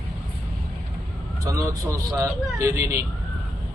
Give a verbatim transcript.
స్వర్ణోత్సవం తేదీని